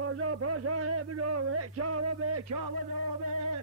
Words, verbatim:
Paşa paşa hep dolu, Kabe Kabe Kabe.